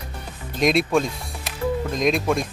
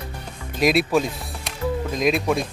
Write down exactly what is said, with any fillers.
lady police ఇప్పుడు lady police